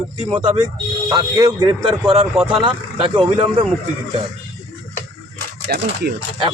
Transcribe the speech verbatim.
চুক্তি মোতাবেক তাকেও গ্রেপ্তার করার কথা না, তাকে অবিলম্বে মুক্তি দিতে হবে। এখন কি হচ্ছে?